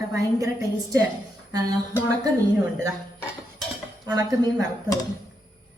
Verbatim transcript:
ഭയങ്കര ടേസ്റ്റ് ഉണക്ക മീനും ഉണ്ട്. ഉണക്കമീൻ വറുത്തത്